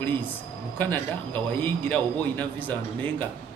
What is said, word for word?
police mu Canada nga wayigira oba oyina visa wano nenga